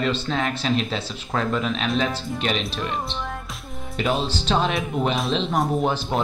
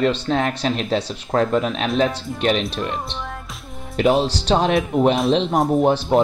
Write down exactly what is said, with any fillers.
your snacks and hit that subscribe button, and let's get into it. It all started when Lil Mambu was spotted